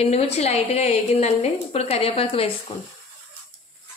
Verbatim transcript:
ఎండుమిర్చి లైట్గా వేగిందండి. ఇప్పుడు కరివేపాకు వేసుకోండి.